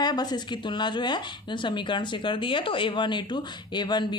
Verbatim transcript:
है, बस इसकी तुलना जो है समीकरण से कर दी है। तो ए one A to A one B